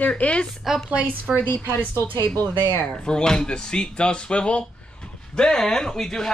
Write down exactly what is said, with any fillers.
There is a place for the pedestal table there. For when the seat does swivel. Then we do have